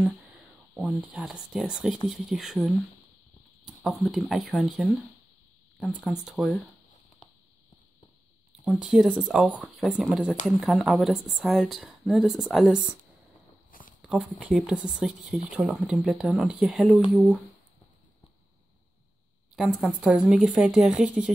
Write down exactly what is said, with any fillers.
Und ja, das, der ist richtig, richtig schön. Auch mit dem Eichhörnchen. Ganz, ganz toll. Und hier, das ist auch, ich weiß nicht, ob man das erkennen kann, aber das ist halt, ne, das ist alles draufgeklebt. Das ist richtig, richtig toll, auch mit den Blättern. Und hier Hello You. Ganz, ganz toll. Also mir gefällt der richtig, richtig